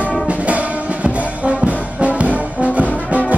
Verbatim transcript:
(no speech)